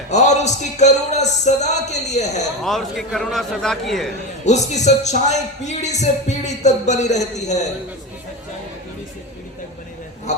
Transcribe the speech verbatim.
और उसकी करुणा सदा के लिए है, और उसकी करुणा सदा की है। उसकी सच्चाई पीढ़ी से पीढ़ी तक बनी रहती है।